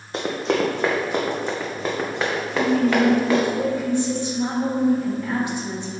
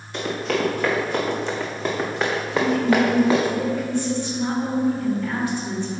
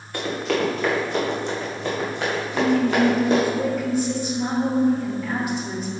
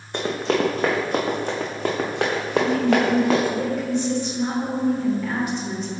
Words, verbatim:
Finding the right way to live consists not only in abstinence